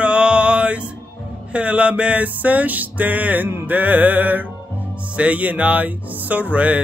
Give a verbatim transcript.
eyes, held a message tender, saying I surrender.